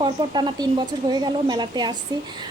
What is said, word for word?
পরপর টানা তিন বছর হয়ে গেল মেলাতে আসছি।